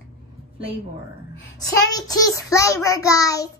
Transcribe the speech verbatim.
flavor. Cherry cheese flavor, guys.